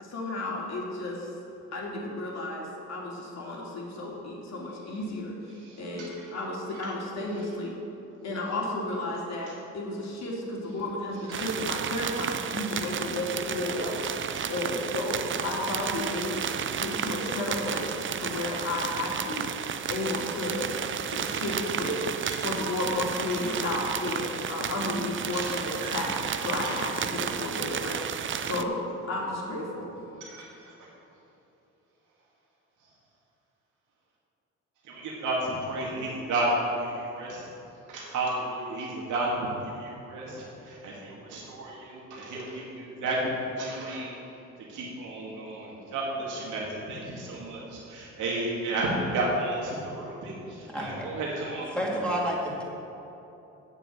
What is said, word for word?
Somehow it just, I didn't even realize I was just falling asleep so e so much easier, and I was I was staying asleep. And I also realized that it was a shift because the Lord has been giving my prayer life. And so I probably didn't prepare to where I actually able to shift it when the Lord was moving out with uh, underneath one of the paths. So I actually did it. So I'm just grateful. Can we give God some praise? He's the God who will give you rest. Hallelujah. He's the God who will give you rest, and he'll restore you, and he'll give you exactly what you need to keep on going. God bless you, Matthew. Thank you so much. Amen. I think we got one more, Sister Ruthie. You can go ahead and come on. First of all, I'd like to